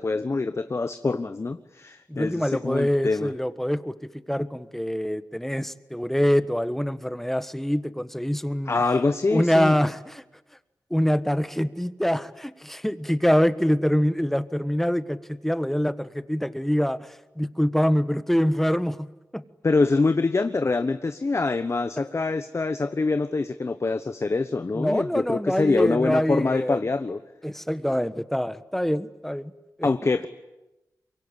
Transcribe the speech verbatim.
puedes morir de todas formas, ¿no? De Es última así lo como el podés, tema. lo podés justificar con que tenés Tourette o alguna enfermedad así, te conseguís un, Algo así, sí. una, una tarjetita que, que cada vez que le termi- la terminás de cachetear le das la tarjetita que diga, disculpame, pero estoy enfermo. Pero eso es muy brillante, realmente sí. Además, acá esta, esa trivia no te dice que no puedas hacer eso, ¿no? No, no, Yo no, creo que no hay, sería una eh, no buena hay, forma de eh, paliarlo. exactamente, está, está bien, está bien. Este, Aunque